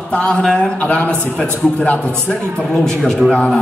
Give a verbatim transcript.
Táhneme a dáme si pecku, která to celý prodlouží až do rána.